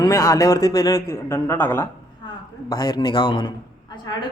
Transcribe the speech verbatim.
मी आल्यावरती पहिले दंडा टाकला बाहेर निघावं म्हणून.